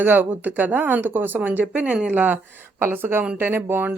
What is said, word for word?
పలుచగా అవుద్ది కదా, అందుకోసం అని చెప్పి నేను ఇలా పలసగా ఉంటేనే బాగుంటుంది